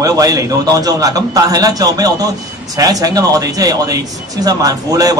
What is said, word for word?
每一位嚟到當中啦。咁但係咧，最後尾我都請一請今日我哋即係我哋千辛萬苦咧。